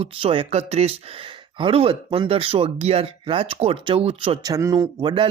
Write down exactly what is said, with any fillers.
ચૌદસો એકત્રીસ, હળવદ પંદરસો અગિયાર, રાજકોટ ચૌદસો છન્નું, વડાલી